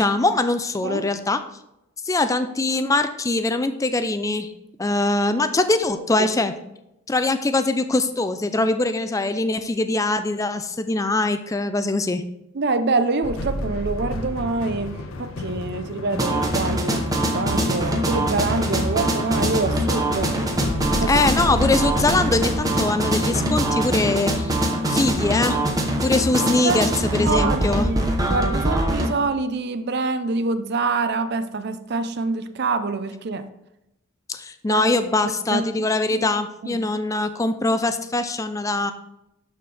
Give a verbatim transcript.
ma non solo in realtà. Sì, ha tanti marchi veramente carini, uh, ma c'ha di tutto, eh, cioè, trovi anche cose più costose, trovi pure, che ne so, le linee fighe di Adidas, di Nike, cose così. Dai, bello, io purtroppo non lo guardo mai, infatti ti ripeto, non lo guardo mai, io Eh no, pure su Zalando ogni tanto hanno degli sconti pure fighi, eh, pure su sneakers per esempio. Guardo sempre i soliti brand tipo Zara, vabbè, sta fast fashion del cavolo, perché No, io basta, ti dico la verità, io non compro fast fashion da